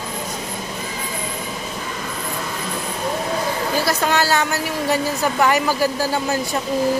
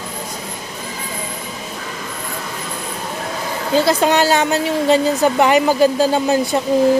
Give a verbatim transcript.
Hindi kasi nga laman yung ganyan sa bahay. Maganda naman siya kung